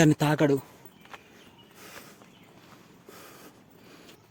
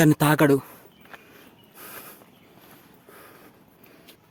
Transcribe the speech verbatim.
దాన్ని తాకడు.